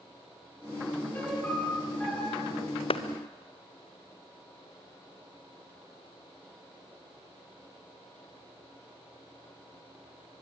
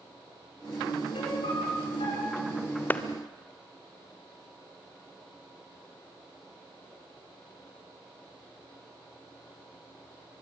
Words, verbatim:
(no speech)